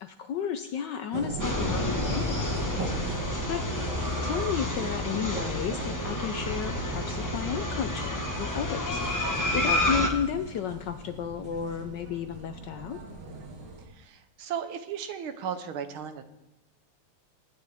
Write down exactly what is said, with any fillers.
Of course, yeah, I wanna see more. But tell me if there are any ways that I can share parts of my own culture with others without making them feel uncomfortable or maybe even left out. So, if you share your culture by telling a